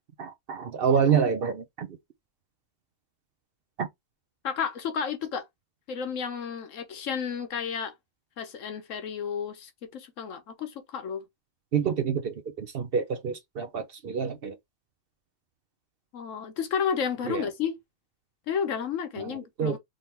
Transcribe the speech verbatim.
awalnya lah itu. Kakak suka itu gak film yang action kayak Fast and Furious gitu, suka nggak? Aku suka loh. Ikutin, ikutin, ikutin sampai Fast and Furious berapa sembilan apa ya? Oh, itu sekarang ada yang baru nggak yeah. sih? Tapi udah lama kayaknya nah, belum.